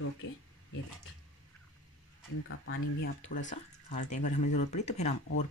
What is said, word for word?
okay, ये देखिए इनका पानी भी आप थोड़ा सा डालते हैं, अगर हमें ज़रूरत पड़ी तो फिर हम और